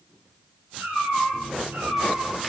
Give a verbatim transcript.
(no speech)